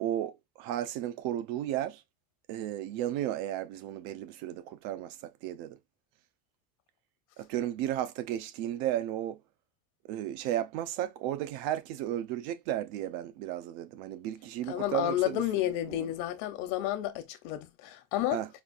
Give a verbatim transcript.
o Halsey'nin koruduğu yer e, yanıyor eğer biz bunu belli bir sürede kurtarmazsak diye dedim. Atıyorum bir hafta geçtiğinde hani o e, şey yapmazsak oradaki herkesi öldürecekler diye ben biraz da dedim. Hani bir kişiyi mi Tamam kurtaralım yoksa bir anladım sürü niye mü? dediğini zaten o zaman da açıkladın. Ama Ha.